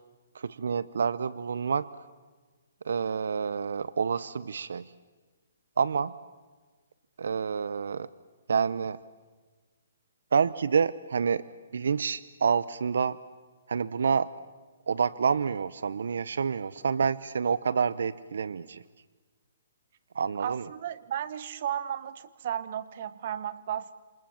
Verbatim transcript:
kötü niyetlerde bulunmak e, olası bir şey. Ama e, yani belki de hani bilinç altında hani buna odaklanmıyorsan, bunu yaşamıyorsan belki seni o kadar da etkilemeyecek. Anladın mı? Aslında bence şu anlamda çok güzel bir noktaya parmak bastın.